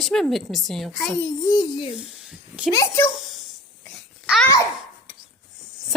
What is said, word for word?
Mehmet misin yoksa? Hayır değilim. Kim? Ben çok... Aa!